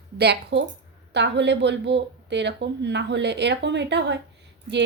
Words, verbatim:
দেখো, তাহলে বলবো তো এরকম, না হলে এরকম এটা হয় যে